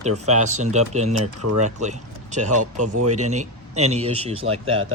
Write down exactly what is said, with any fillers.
they're fastened up in there correctly to help avoid any any issues like that.